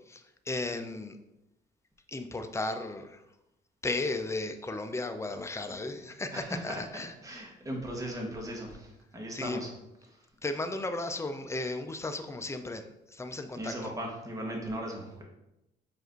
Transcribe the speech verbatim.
en importar té de Colombia a Guadalajara, ¿eh? En proceso, en proceso. Ahí estamos. Sí. Te mando un abrazo, eh, un gustazo como siempre. Estamos en contacto. Listo, papá. Igualmente, un abrazo.